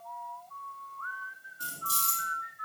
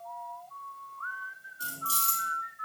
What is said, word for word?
(no speech)